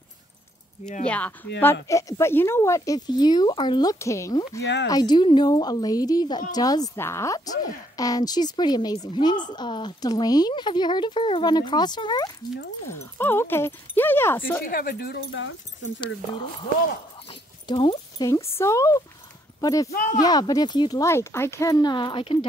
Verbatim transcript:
Yeah, yeah. yeah. But but you know what? If you are looking, yes. I do know a lady that does that, and she's pretty amazing. Her name's uh, Delane. Have you heard of her or run across from her? No. Oh, okay. Yeah, yeah. Does so, she have a doodle dog? Some sort of doodle? I don't think so. But if yeah, but if you'd like, I can uh, I can.